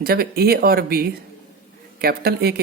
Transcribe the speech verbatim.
जब ए और B capital A के